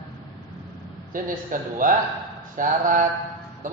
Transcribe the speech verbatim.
Jenis kedua, syarat